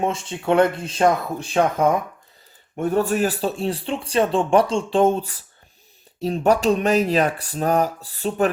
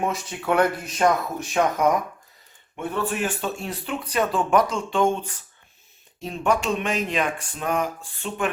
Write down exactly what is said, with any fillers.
Mości kolegi Siacha. Moi drodzy, jest to instrukcja do Battletoads in Battlemaniacs na Super